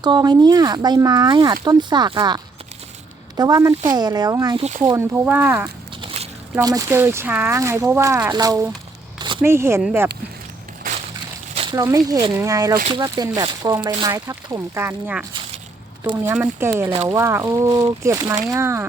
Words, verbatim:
กองไอ้นี่ใบไม้อ่ะต้นสักอ่ะแต่ว่ามันแก่แล้วไงทุกคนเพราะว่าเรามาเจอช้าไงเพราะว่าเราไม่เห็นแบบเราไม่เห็นไงเราคิดว่าเป็นแบบกองใบไม้ทับถมกันเนี่ยตรงเนี้ยมันแก่แล้วว่าโอ้เก็บไหมอ่ะ